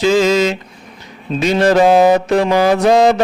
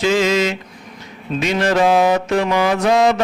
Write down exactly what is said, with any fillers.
दिन रात माझा